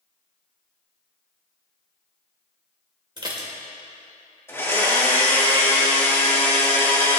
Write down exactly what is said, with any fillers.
(no speech)